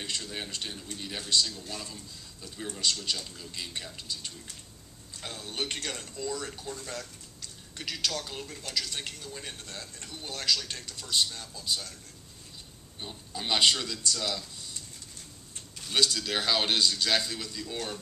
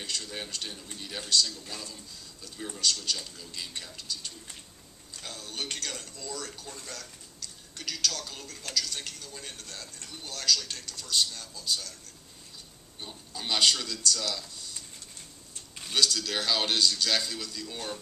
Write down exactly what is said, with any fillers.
Make sure they understand that we need every single one of them, that we were going to switch up and go game captains each week. Uh, Luke, you got an oar at quarterback. Could you talk a little bit about your thinking that went into that, and who will actually take the first snap on Saturday? No, I'm not sure that uh, listed there how it is exactly with the oar.